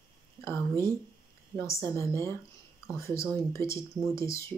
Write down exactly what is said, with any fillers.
Ah oui, lança ma mère en faisant une petite moue déçue.